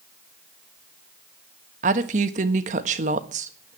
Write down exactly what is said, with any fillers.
Add a few thinly cut shallots